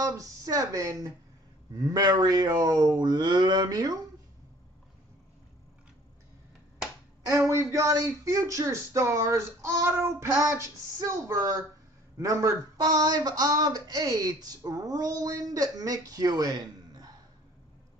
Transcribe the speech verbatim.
of seven, Mario Lemieux. And we've got a Future Stars Auto Patch Silver, numbered five of eight, Roland McEwen.